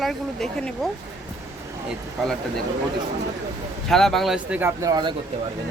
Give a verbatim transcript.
কালারগুলো দেখে নেব। এই তো কালারটা দেখুন কত সুন্দর, সারা বাংলাদেশ থেকে আপনারা অর্ডার করতে পারবেন।